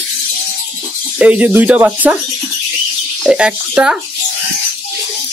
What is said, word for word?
এই যে দুইটা বাচ্চা, একটা